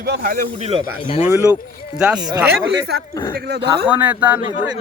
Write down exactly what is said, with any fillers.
খাইলে সুধি ল'বা মই বোলো জাষ্ট ভাষণ এটা